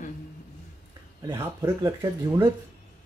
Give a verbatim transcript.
आणि हा फरक लक्षात घेऊनच